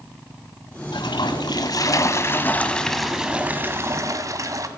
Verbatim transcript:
(no speech)